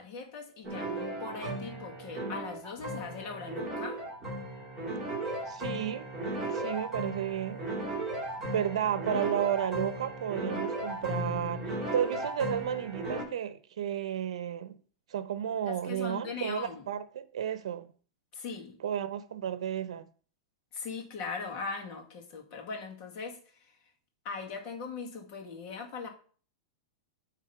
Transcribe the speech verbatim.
tarjetas y ya no por ahí tipo que a las doce se hace la hora loca. Sí, sí, me parece bien. ¿Verdad? Para la hora loca podríamos comprar. ¿Tú has visto de esas manillitas que, que son Las como que son de neón, todas las neón. partes? Eso, Sí, podríamos comprar de esas. sí, claro. Ah, no, qué súper. Bueno, entonces ahí ya tengo mi super idea para la